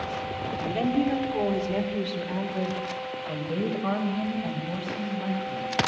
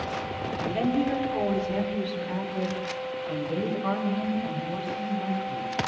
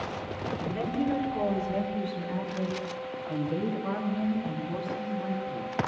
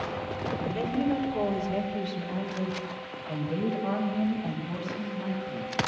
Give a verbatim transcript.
Then he would call his nephews to battle and wait on him and horsemen like you.